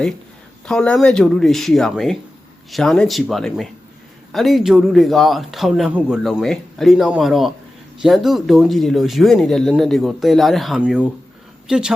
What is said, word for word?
ထောက်လန်းမဲ့ဂျိုလူတွေရှိရမယ်ရာနဲ့ချီပါလိမ့်မယ်အဲ့ဒီဂျိုလူတွေကထောက်လန်းမှုကိုလုပ်မယ်အဲ့ဒီနောက်မှာတော့ရန်သူဒုံးကြီးတွေလိုရွေ့နေတဲ့လက်နက်တွေကိုတည်လာတဲ့ဟာမျိုးပြစ်